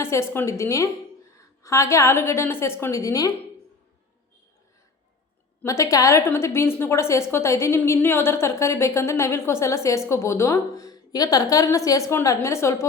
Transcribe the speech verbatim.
ಸೇರಿಸ್ಕೊಂಡಿದ್ದೀನಿ, ಹಾಗೆ ಆಲೂಗಡ್ಡೆನ ಸೇರಿಸ್ಕೊಂಡಿದ್ದೀನಿ, ಮತ್ತು ಕ್ಯಾರೆಟ್ ಮತ್ತು ಬೀನ್ಸ್ನು ಕೂಡ ಸೇರಿಸ್ಕೊತಾ ಇದ್ದೀನಿ. ನಿಮ್ಗೆ ಇನ್ನೂ ಯಾವ್ದಾದ್ರು ತರಕಾರಿ ಬೇಕಂದರೆ ನವಿಲು ಕೋಸೆಲ್ಲ ಸೇರಿಸ್ಕೋಬೋದು. ಈಗ ತರಕಾರಿನ ಸೇರಿಸ್ಕೊಂಡಾದ್ಮೇಲೆ ಸ್ವಲ್ಪ